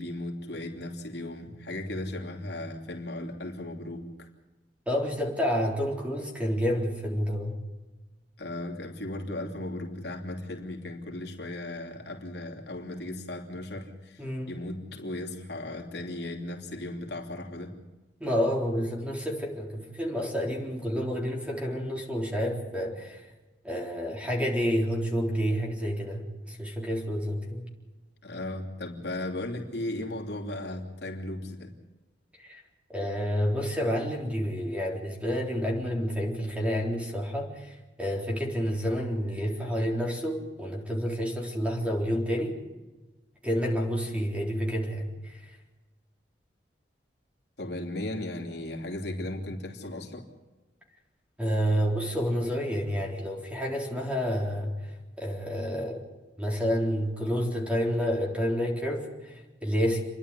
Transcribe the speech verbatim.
بيموت ويعيد نفس اليوم، حاجة كده شبه فيلم ألف مبروك. اه مش ده بتاع توم كروز؟ كان جامد الفيلم ده. آه كان في برضه ألف مبروك بتاع أحمد حلمي، كان كل شوية قبل أول ما تيجي الساعة اتناشر امم. يموت ويصحى تاني يعيد نفس اليوم بتاع فرحه ده. ما اه ما بالظبط نفس الفكرة. كان في فيلم أصلا قديم كلهم واخدين الفكرة منه، اسمه مش عارف آه حاجة دي هوت جوك دي حاجة زي كده، بس مش فاكر اسمه بالظبط يعني. اه طب بقول لك ايه ايه موضوع بقى التايم لوبز ده؟ آه بص يا معلم، دي يعني بالنسبة لي دي من أجمل المفاهيم في الخيال العلمي الصراحة. آه فكرة إن الزمن يلف حوالين نفسه، وإنك تفضل تعيش نفس اللحظة واليوم تاني كأنك محبوس فيه، هي دي فكرتها يعني. طب علميا يعني حاجة زي كده ممكن تحصل أصلا؟ آه بص، هو نظريا يعني لو في حاجة اسمها آه مثلا close the time time line curve، اللي هي